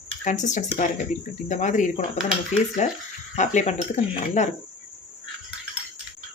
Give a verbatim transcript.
Consistency பாருங்கள் எப்படி இருக்குது. இந்த மாதிரி இருக்கணும். அப்போ தான் நம்ம ஃபேஸில் அப்ளை பண்ணுறதுக்கு நல்லாயிருக்கும்.